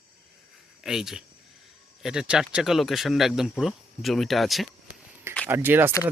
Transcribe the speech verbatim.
এই যে এটা চার চাকা লোকেশনটা একদম পুরো জমিটা আছে। আর যে রাস্তাটা